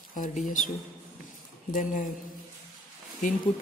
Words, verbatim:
R D S U. Then uh, input